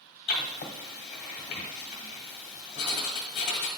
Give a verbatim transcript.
(no speech)